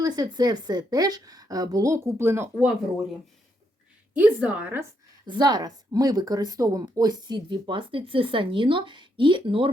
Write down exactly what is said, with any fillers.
Це все теж було куплено у Аврорі. І зараз, зараз ми використовуємо ось ці дві пасти, це Саніно і Норма.